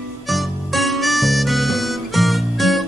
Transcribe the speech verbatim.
(no speech)